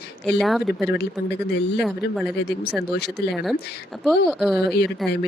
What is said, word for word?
എല്ലാവരും പരിപാടിയിൽ പങ്കെടുക്കുന്ന എല്ലാവരും വളരെയധികം സന്തോഷത്തിലാണ്. അപ്പോൾ ഈ ഒരു ടൈമിൽ